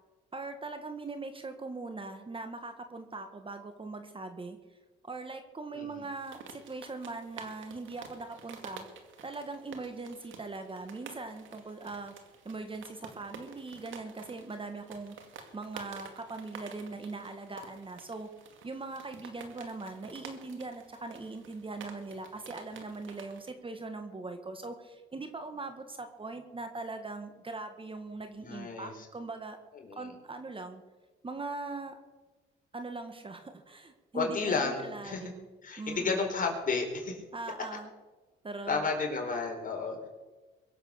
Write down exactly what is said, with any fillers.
Or talagang mini-make sure ko muna na makakapunta ako bago ko magsabi. Or like kung may Mm. mga situation man na hindi ako nakapunta, talagang emergency talaga. Minsan tungkol, ah, emergency sa family, ganyan. Kasi madami akong mga kapamilya din na inaalagaan na. So, yung mga kaibigan ko naman, naiintindihan at saka naiintindihan naman nila kasi alam naman nila yung situation ng buhay ko. So, hindi pa umabot sa point na talagang grabe yung naging impact. Nice. Kumbaga, kon Mm. ano lang, mga ano lang siya, hindi Konti lang. gano'n kalalim. Hindi Mm. gano'n kahapde. Oo, true. Tama din naman, oo.